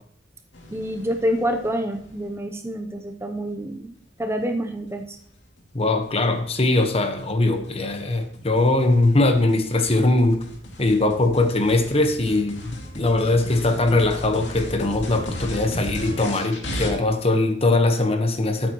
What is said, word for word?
Y yo estoy en cuarto año de medicina, entonces está muy, cada vez más intenso. Wow, claro, sí, o sea, obvio. Eh, yo en una administración eh, va por cuatrimestres y la verdad es que está tan relajado que tenemos la oportunidad de salir y tomar y quedarnos todo el- toda la semana sin hacer